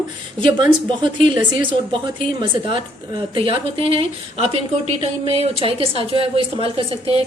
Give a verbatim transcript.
ये बंस बहुत ही लजीज और बहुत ही मजेदार तैयार होते हैं। आप इनको टी टाइम में चाय के साथ जो है वो इस्तेमाल कर सकते हैं।